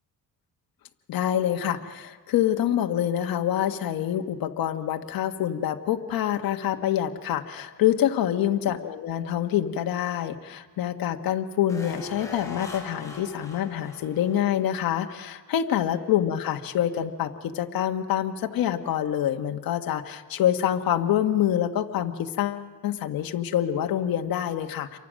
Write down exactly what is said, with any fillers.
ได้เลยค่ะ คือต้องบอกเลยนะคะว่าใช้อุปกรณ์วัดค่าฝุ่นแบบพกพาราคาประหยัดค่ะ หรือจะขอยืมจากหน่วยงานท้องถิ่นก็ได้หน้ากากกันฝุ่นเนี่ยใช้แบบมาตรฐานที่สามารถหาซื้อได้ง่ายนะคะ ให้แต่ละกลุ่มอะค่ะช่วยกันปรับกิจกรรมตามทรัพยากรเลย มันก็จะช่วยสร้างความร่วมมือแล้วก็ความคิดสร้างสรรค์ในชุมชนหรือว่าโรงเรียนได้เลยค่ะ